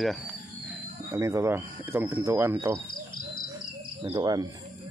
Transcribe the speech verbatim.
Ya, ini teman-teman, itong pintuan to, pintuan.